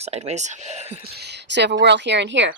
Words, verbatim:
sideways. So we have a whirl here and here.